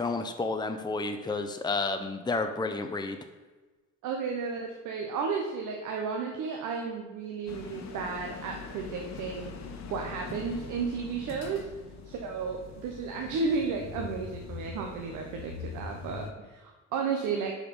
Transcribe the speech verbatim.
I don't want to spoil them for you because um, they're a brilliant read. Okay, no, that's great. Honestly, like, ironically, I'm really, really bad at predicting what happens in T V shows. So this is actually, like, amazing for me. I can't believe I predicted that. But honestly, like,